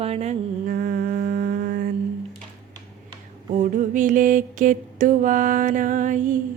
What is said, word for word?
വണങ്ങാൻ ഒടുവിലേക്കെത്തുവാനായി